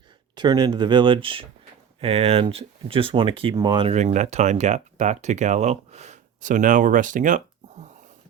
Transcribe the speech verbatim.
turn into the village, and just want to keep monitoring that time gap back to Gallo. So now we're resting up.